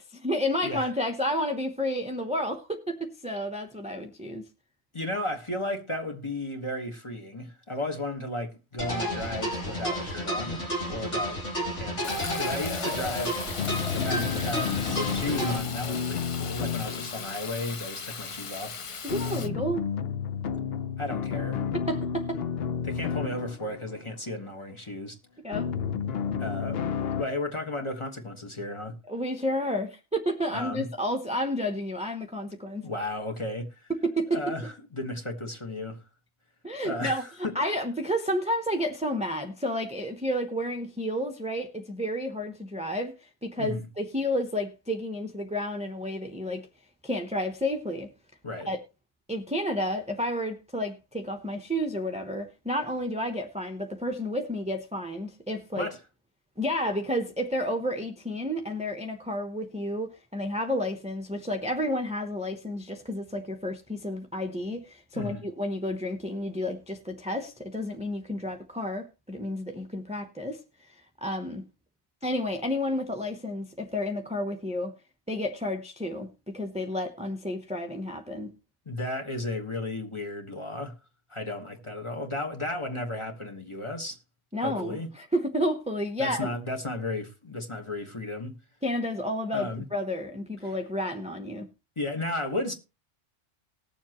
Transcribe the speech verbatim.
In my Yeah. context, I want to be free in the world. So that's what I would choose. You know, I feel like that would be very freeing. I've always wanted to like go on a drive without a shirt on or without pants on. 'Cause I used to drive sometimes without shoes on. That was pretty cool. Like when I was just on the highways, I just took my shoes off. Is that illegal? I don't care. They can't pull me over for it because they can't see that I'm not wearing shoes. Yeah. Uh, but hey, we're talking about no consequences here, huh? We sure are. I'm um, just also, I'm judging you. I'm the consequence. Wow, okay. uh, didn't expect this from you. Uh, no, I, because sometimes I get so mad. So like if you're like wearing heels, right? It's very hard to drive because mm-hmm. the heel is like digging into the ground in a way that you like can't drive safely. Right. But in Canada, if I were to like take off my shoes or whatever, not only do I get fined, but the person with me gets fined if like what? Yeah, because if they're over eighteen and they're in a car with you and they have a license, which like everyone has a license just because it's like your first piece of I D. So mm-hmm. when you when you go drinking, you do like just the test. It doesn't mean you can drive a car, but it means that you can practice. Um, anyway, anyone with a license, if they're in the car with you, they get charged too because they let unsafe driving happen. That is a really weird law. I don't like that at all. That that would never happen in the U S. No, hopefully, hopefully, yeah. That's not that's not very that's not very freedom. Canada's all about um, the brother and people like ratting on you. Yeah, now I would